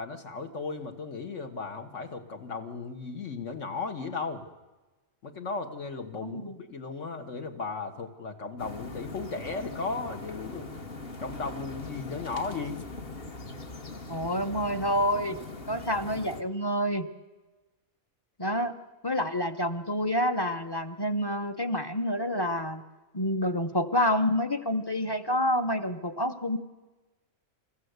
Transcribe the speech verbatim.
Bà nó xạo với tôi mà tôi nghĩ bà không phải thuộc cộng đồng gì gì nhỏ nhỏ gì đâu. Mấy cái đó tôi nghe lùng bùng không biết gì luôn á. Tôi nghĩ là bà thuộc là cộng đồng tỷ phú trẻ thì có, chứ cộng đồng gì nhỏ nhỏ gì. Ôi ông ơi thôi, có sao nói vậy ông ơi. Đó, với lại là chồng tôi á là làm thêm cái mảng nữa, đó là đồ đồng phục đó ông, mấy cái công ty hay có may đồng phục áo thun.